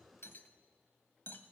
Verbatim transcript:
(no speech)